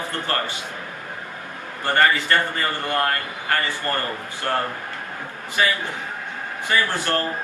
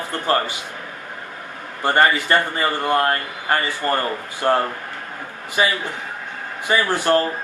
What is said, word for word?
off the post. But that is definitely over the line, and it's one all. So, same, same result.